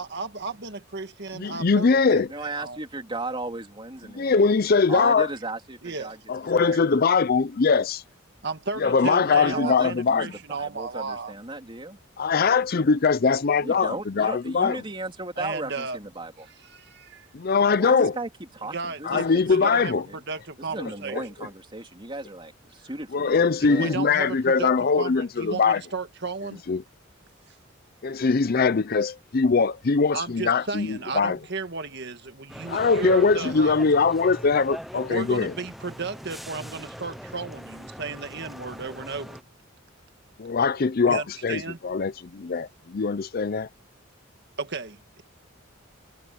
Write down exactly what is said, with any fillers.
I've, I've been a Christian. You, you did. No, I asked you if your God always wins. And yeah, when you say God, all I did is ask you if your yeah. God gets according to the Bible, yes. I'm thirty-two. Yeah, but my God is the God of the Bible. To understand that, do you? I had to because that's my God, the God of the Bible. You knew the answer without and, referencing uh, the Bible. No, I don't. This guy keeps talking. Guys, I need the Bible. Productive this is an annoying conversation. You guys are like suited for well, M C, he's mad because I'm holding him to the Bible. Start trolling? M C. M C, he's mad because he want he wants I'm me not saying, to use the Bible. I don't care what he is. You I don't care what you do. I mean, I want us to have a okay. We're go going ahead. to be productive, or I'm going to start trolling you, saying the N word over and over. Well, I kick you, you off understand? the stage before I let you do that. You understand that? Okay.